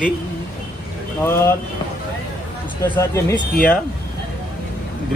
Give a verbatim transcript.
और उसके साथ ये मिक्स किया।